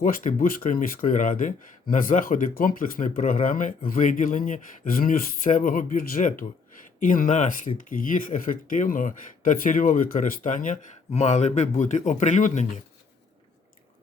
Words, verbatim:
Кошти Буської міської ради на заходи комплексної програми виділені з місцевого бюджету, і наслідки їх ефективного та цільового використання мали би бути оприлюднені.